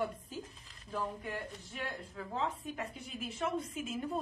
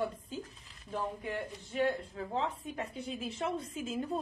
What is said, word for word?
ici. Donc, je, je veux voir si, parce que j'ai des choses ici, des nouveaux